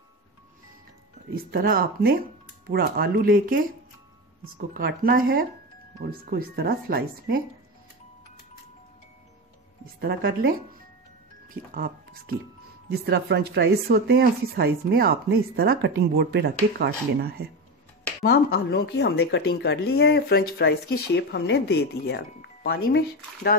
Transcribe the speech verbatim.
इस तरह आपने पूरा आलू लेके इसको काटना है और इसको इस तरह स्लाइस में इस तरह कर लें कि आप उसकी जिस तरह फ्रेंच फ्राइज होते हैं उसी साइज में आपने इस तरह कटिंग बोर्ड पे रख के काट लेना है। तमाम आलूओं की हमने कटिंग कर ली है, फ्रेंच फ्राइज की शेप हमने दे दी है। पानी में डाल